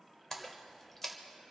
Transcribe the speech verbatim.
(no speech)